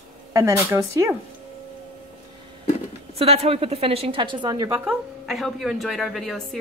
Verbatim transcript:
and then it goes to you. So that's how we put the finishing touches on your buckle. I hope you enjoyed our video series.